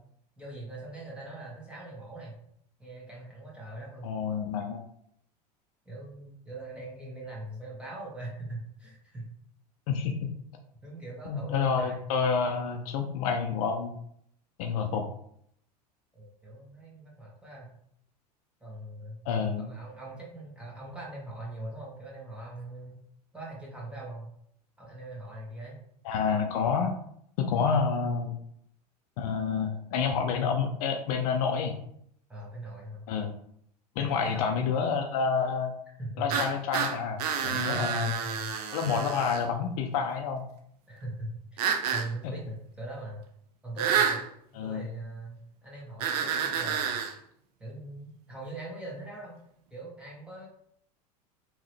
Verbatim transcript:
vô viện rồi xong cái người ta nói là thứ sáu này mổ này, nghe căng thẳng quá trời đó luôn. Ồ, nặng. Kiểu kiểu là đang yên đang lành phải báo về. Đúng kiểu báo thủ. Thế thôi, tôi uh, chúc anh của ông nhanh hồi phục. Ừ, kiểu thấy mắc mệt quá. Còn, ừ. còn ông ông chắc à, ông có anh em họ nhiều đúng không? Kiểu anh em họ ông có hay chơi thân với ông không? Ông anh em họ này kia ấy. À có, tôi có uh, uh, anh em họ bên ông bên nội ấy. Ờ bên nội hả? Ừ. Bên ngoại thì toàn mấy đứa uh, lo trai trai à, lớp một lớp hai bắn FIFA ấy không? Tôi biết chỗ đó mà. Còn tôi ừ. Rồi, uh, anh em họ kiểu hầu như ai cũng gia đình hết đó đâu, kiểu ai cũng có